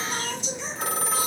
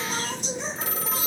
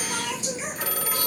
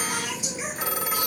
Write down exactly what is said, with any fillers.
(no speech)